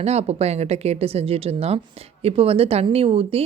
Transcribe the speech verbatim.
அப்பப்போ என்கிட்ட கேட்டு செஞ்சிட்ருந்தான். இப்போ வந்து தண்ணி ஊற்றி